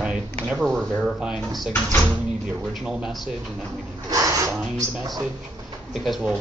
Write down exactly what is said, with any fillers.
Right. Whenever we're verifying the signature, we need the original message and then we need the signed message, because we'll